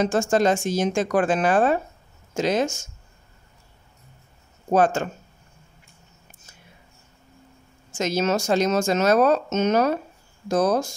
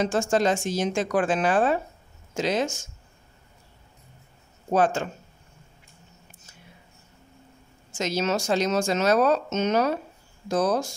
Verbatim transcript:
hasta la siguiente coordenada, tres, cuatro. Seguimos, salimos de nuevo, uno, dos,